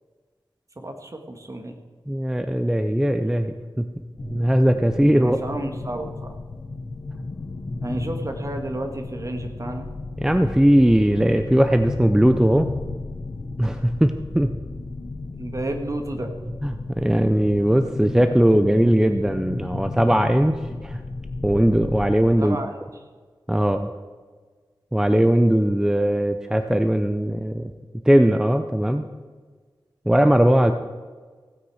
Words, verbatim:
سبعتاشر خمسمية. يا إلهي يا إلهي هذا كثير و... أسعارهم صعبة صعبة. يعني شوف لك حاجة دلوقتي في الرينج بتاعنا. يا عم في لا، في واحد اسمه بلوتو اهو. ده ايه بلوتو ده؟ يعني بص شكله جميل جدا، هو سبعة انش ويندو وعليه ويندوز. سبعة إنش. اه وعليه ويندوز آه، مش عارف تقريبا آه، عشرة. اه تمام. ورام أربعة